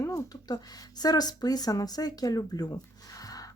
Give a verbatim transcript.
Ну, тобто, все розписано, все, як я люблю.